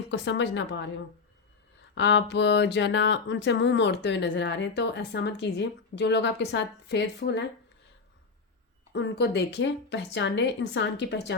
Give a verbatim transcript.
को समझ ना पा रहे हो, आप जो है ना उनसे मुंह मोड़ते हुए नज़र आ रहे हैं, तो ऐसा मत कीजिए। जो लोग आपके साथ फेथफुल हैं उनको देखें, पहचाने, इंसान की पहचान